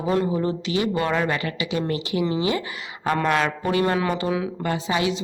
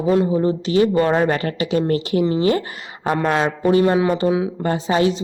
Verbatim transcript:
লবণ হলুদ দিয়ে বড়ার ব্যাটারটাকে মেখে নিয়ে আমার পরিমাণ মতন বা সাইজ